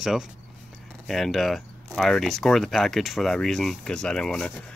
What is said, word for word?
myself, and uh, I already scored the package for that reason, because I didn't want to